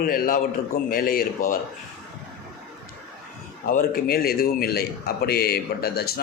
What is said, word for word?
எல்லாவற்றுக்கும் மேலே இருப்பவர், அவருக்கு மேல் எதுவும் இல்லை. அப்படிப்பட்ட தட்சிண